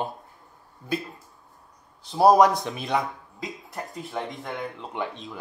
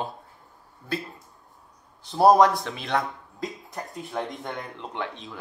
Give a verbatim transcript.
big, small ones, the milang. Big catfish like this, look like you.